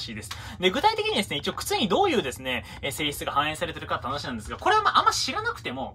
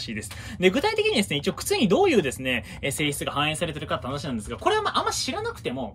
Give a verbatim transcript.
です。で、具体的にですね、一応靴にどういうですね、性質が反映されてるかって話なんですが、これはまああんま知らなくても、